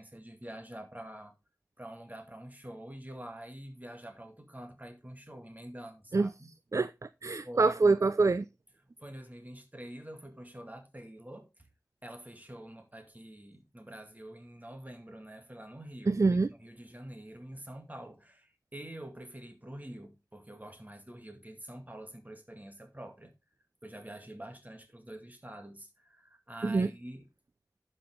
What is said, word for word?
de viajar para para um lugar, para um show, e de lá e viajar para outro canto para ir para um show, emendando, sabe? Qual foi? Qual foi? Foi em dois mil e vinte e três, eu fui pro show da Taylor. Ela fez show no, aqui no Brasil em novembro, né? Foi lá no Rio, uhum. no Rio de Janeiro e em São Paulo. Eu preferi ir pro Rio, porque eu gosto mais do Rio do que de São Paulo, assim, por experiência própria. Eu já viajei bastante para os dois estados. Aí... Uhum.